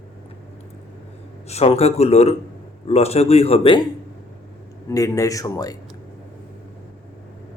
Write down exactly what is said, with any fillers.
সংখ্যাগুলোর লসাগুই হবে নির্ণয়ের সময়।